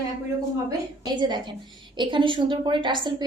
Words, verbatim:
একই রকম হবে। এই যে দেখেন এখানে সুন্দর করে টার্সেল